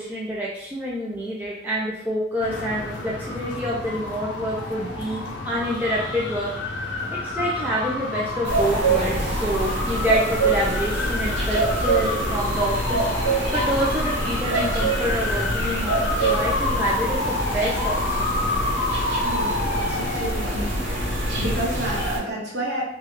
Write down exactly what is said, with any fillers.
interaction when you need it, and the focus and the flexibility of the remote work would be uninterrupted work. It's like having the best of both worlds. So you get the collaboration and culture from the office, but also the freedom and comfort of working at home. So I think hybrid is the best option. Because uh, that's why I